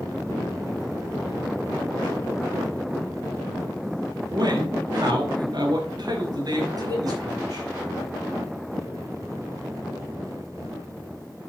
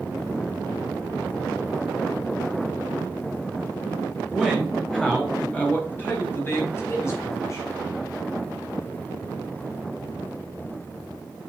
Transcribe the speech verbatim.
When, how, and by what title today today's page.